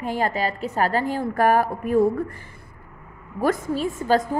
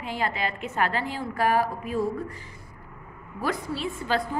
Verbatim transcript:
है, यातायात के साधन हैं, उनका उपयोग गुड्स मीन्स वस्तुओं